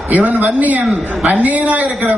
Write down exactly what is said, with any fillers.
இவன் வன்னியன், வன்னியனாக இருக்கிற